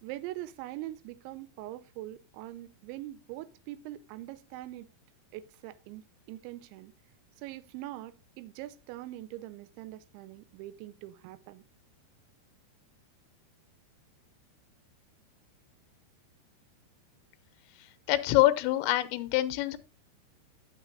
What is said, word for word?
Whether the silence become powerful on when both people understand it, its uh, in, intention. So if not, it just turn into the misunderstanding waiting to happen. That's so true, and intentions